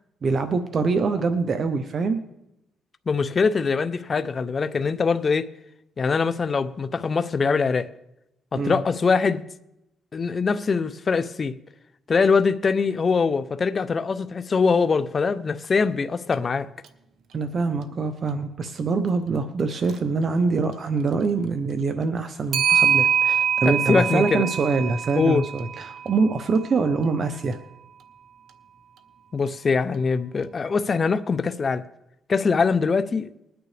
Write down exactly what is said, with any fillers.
بيلعبوا بطريقة جامدة قوي، فاهم؟ بمشكله اليابان دي في حاجه، خلي بالك ان انت برضو ايه. يعني انا مثلا لو منتخب مصر بيلعب العراق، امم. هترقص واحد ن- نفس فرق الصين، تلاقي الواد التاني هو هو، فترجع ترقصه تحس هو هو برضه، فده نفسيا بيأثر معاك. انا فاهمك، اه فاهمك، بس برضه هفضل هفضل شايف ان انا عندي رأي، عندي رأي ان اليابان احسن منتخب لعب. طب طب طب سيبك من هسألك انا كده. سؤال، هسألك انا قول. سؤال. امم افريقيا ولا امم اسيا؟ بص يعني ب... بص احنا هنحكم بكأس العالم. كأس العالم دلوقتي